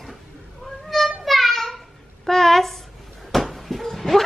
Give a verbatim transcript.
Bus. What?